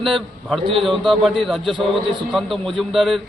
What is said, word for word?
ভারতীয় জনতা পার্টির রাজ্য সভাপতি সুকান্ত মজুমদারের